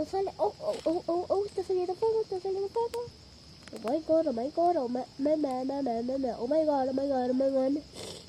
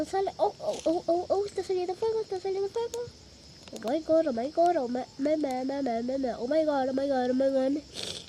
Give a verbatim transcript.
Sale. Oh, oh, oh, oh, oh, está saliendo fuego, está saliendo fuego. Oh my god, oh my god, oh my, me, me, me, me, me, me, oh my god, oh my god, oh my god.